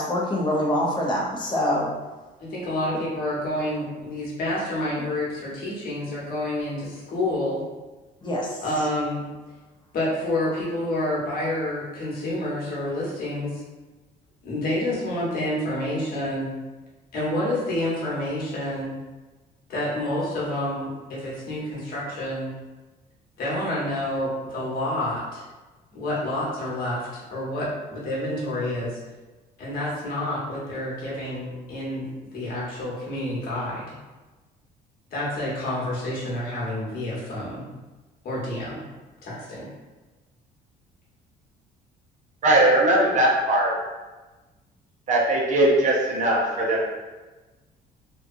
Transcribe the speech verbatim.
working really well for them. So I think a lot of people are going, these mastermind groups or teachings are going into school. Yes. Um, but for people who are buyer consumers or listings, they just want the information. And what is the information that most of them, if it's new construction, they want to know the lot, what lots are left, or what, what the inventory is. And that's not what they're giving in the actual community guide. That's a conversation they're having via phone or D M, texting. Right, I remember that part, that they did just enough for them